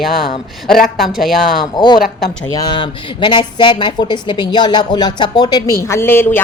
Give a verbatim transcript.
Chayam, Raktam Chayam, oh Raktam Chayam. When I said my foot is slipping, your love, oh Lord, supported me. Hallelujah.